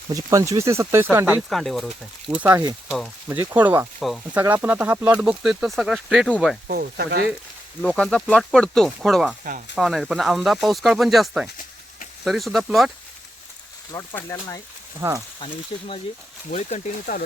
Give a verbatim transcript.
म्हणजे पंचवीस ते सत्तावीस कांडे कांडेवर होत आहे ऊस आहे. हो म्हणजे खोडवा. हो सगळा आपण आता हा प्लॉट बघतोय तर सगळा स्ट्रेट उभा आहे. हो म्हणजे लोकांचा प्लॉट पडतो खोडवा पाहणार, पण औंधा पाऊस काळ पण जास्त आहे तरी सुद्धा प्लॉट प्लॉट पडलेला नाही. हा आणि विशेष म्हणजे मुळे कंटिन्यू चालू